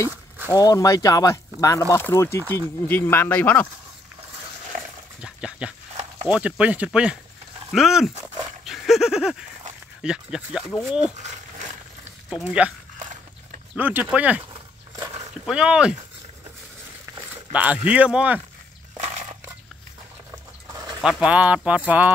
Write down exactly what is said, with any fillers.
ô mày chào mày bàn là boss rồi chi chi chi màn đây phải không dạ dạ dạ ô chật pin chật pin lươn dạ dạ dạ ô tùng dạ lươn chật pin này chật pin ơi đã hiếm mong à phát phát phát phát